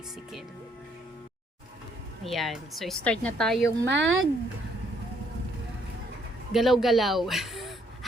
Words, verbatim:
Sikil. Ayan. So, start na tayong mag galaw-galaw.